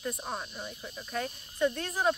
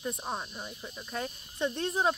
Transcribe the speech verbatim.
this on really quick, okay? So these little